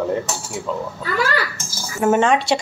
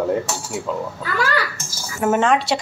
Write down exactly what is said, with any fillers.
நம்ம நாட்டு